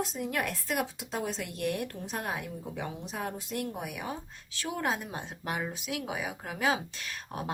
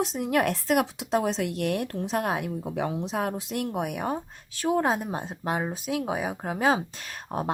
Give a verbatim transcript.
show는요 s가 붙었다고 해서 이게 동사가 아니고 이거 명사로 쓰인 거예요. show라는 말로 쓰인 거예요. 그러면 어,